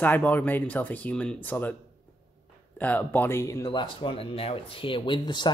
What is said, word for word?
Cyborg made himself a human sort of uh, body in the last one, and now it's here with the